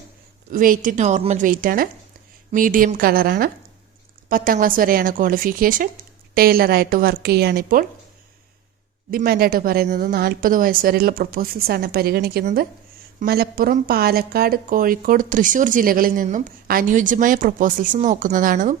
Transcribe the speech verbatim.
Wait normal വെയിറ്റാണ്, medium കളറാണ്, പത്താം class വരെയാണ് ക്വാളിഫിക്കേഷൻ. ടൈലറായിട്ട് വർക്ക് ചെയ്യുകയാണിപ്പോൾ. ഡിമാൻഡായിട്ട് പറയുന്നത് നാൽപ്പത് വയസ്സ് വരെയുള്ള പ്രൊപ്പോസൽസാണ് പരിഗണിക്കുന്നത്. മലപ്പുറം, പാലക്കാട്, കോഴിക്കോട്, തൃശ്ശൂർ ജില്ലകളിൽ നിന്നും അനുയോജ്യമായ പ്രൊപ്പോസൽസ് നോക്കുന്നതാണ്.